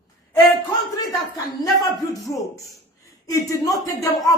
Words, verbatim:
A country that can never build roads. It did not take them up